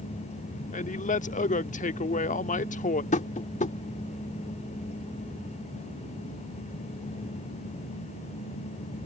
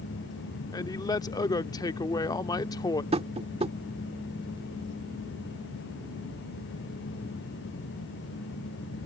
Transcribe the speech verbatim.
and he lets Uggug take away all my toys.